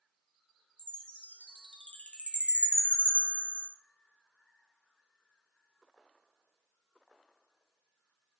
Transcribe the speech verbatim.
(no speech)